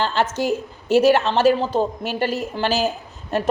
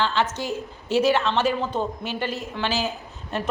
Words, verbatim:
আজকে এদের আমাদের মতো মেন্টালি মানে